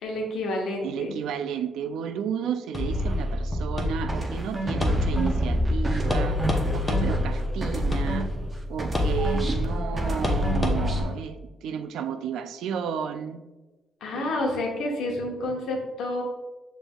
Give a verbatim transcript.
El El equivalente. equivalente. Boludo se le dice a una persona que no tiene mucha iniciativa, o procrastina, o que no eh, tiene mucha motivación. Ah, o sea que sí es un concepto